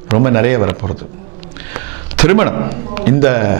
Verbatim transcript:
ரொம்ப நிறைய வரப்போகிறது. திருமணம் இந்த